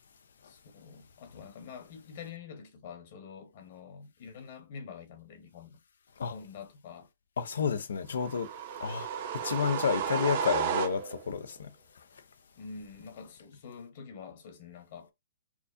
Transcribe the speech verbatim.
そう。あとはなんか、まあ、イイタリアにいた時とかはちょうど、あの、いろんなメンバーがいたので、日本の。あ、ホンダとか、あ、そうですね。ちょうど、あ、一番じゃあイタリア界盛り上がったところですね。うん、なんかそ、そういう時はそうですね、なんか、